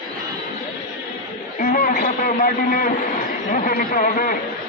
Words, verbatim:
ইমার সাথে মার্টিনেজ মুখে নিতে হবে।